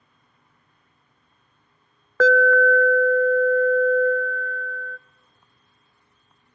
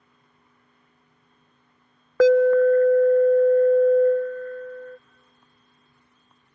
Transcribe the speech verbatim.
(no speech)